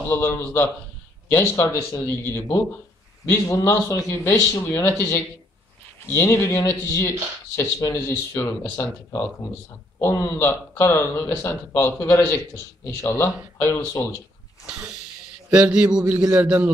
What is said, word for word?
Ablalarımızda, genç kardeşlerimizle ilgili bu. Biz bundan sonraki beş yıl yönetecek yeni bir yönetici seçmenizi istiyorum Esentepe halkımızdan. Onun da kararını Esentepe halkı verecektir inşallah. Hayırlısı olacak. Verdiği bu bilgilerden